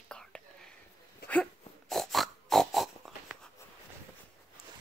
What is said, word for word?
card.